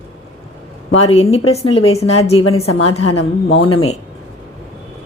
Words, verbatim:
వారు ఎన్ని ప్రశ్నలు వేసినా జీవని సమాధానం మౌనమే.